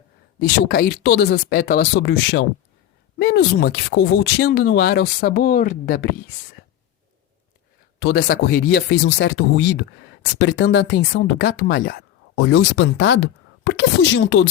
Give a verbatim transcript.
deixou cair todas as pétalas sobre o chão, menos uma que ficou volteando no ar ao sabor da brisa. Toda essa correria fez um certo ruído, despertando a atenção do gato malhado. Olhou espantado, por que fugiam todos